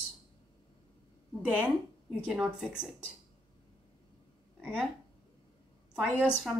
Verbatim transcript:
then you cannot fix it. Okay? Five years from